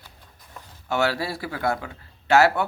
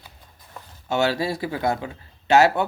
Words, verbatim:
अब आते हैं इसके प्रकार पर। Type of